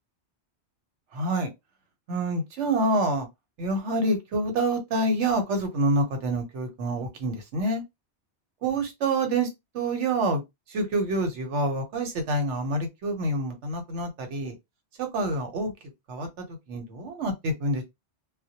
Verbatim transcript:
はい。うん、じゃあ、やはり兄弟隊や家族の中での教育が大きいんですね。こうした伝統や宗教行事は若い世代があまり興味を持たなくなったり、社会が大きく変わった時にどうなっていくんで